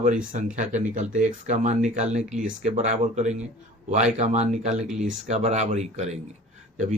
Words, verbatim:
बराबर इस संख्या का निकलते हैं। x का मान निकालने के लिए इसके बराबर करेंगे, y का मान निकालने के लिए इसका बराबर ही करेंगे। जब